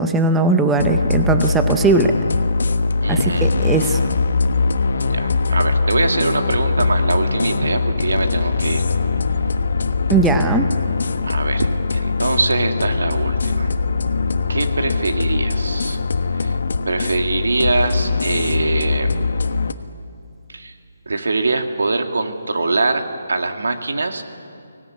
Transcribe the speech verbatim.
conociendo nuevos lugares en tanto sea posible. Así que eso. Ya, a ver, te voy a hacer una pregunta más, la ultimita, ya, porque ya me tengo que ir. Ya. A ver, entonces esta es la última. ¿Qué preferirías? ¿Preferirías, eh, preferirías poder controlar a las máquinas